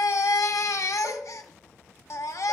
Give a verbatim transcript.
(no speech)